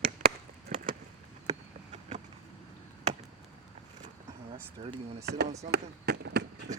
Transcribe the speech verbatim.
Oh, that's sturdy. You want to sit on something?